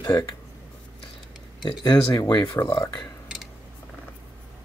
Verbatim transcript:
pick. It is a wafer lock.